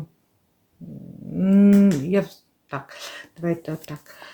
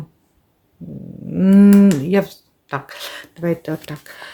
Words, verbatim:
Я так, давайте отак.